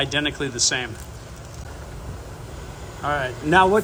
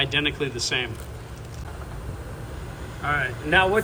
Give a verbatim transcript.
identically the same. All right, now what